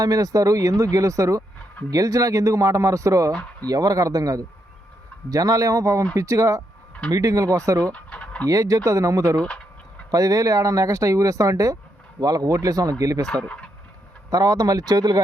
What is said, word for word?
హామీనిస్తారు, ఎందుకు గెలుస్తారు, గెలిచినాక ఎందుకు మాట మారుస్తారో ఎవరికి అర్థం కాదు. జనాలేమో పాపం పిచ్చిగా మీటింగులకు వస్తారు, ఏది చెప్తే అది నమ్ముతారు. పదివేలు ఏడన్నా ఎక్స్ట్రా ఊరేస్తామంటే వాళ్ళకి ఓట్లేసి వాళ్ళని గెలిపిస్తారు. తర్వాత మళ్ళీ చేతులు